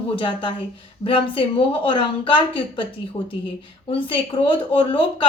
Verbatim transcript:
हो जाता है। भ्रम से मोह और अहंकार की उत्पत्ति होती है। उनसे क्रोध और लोभ का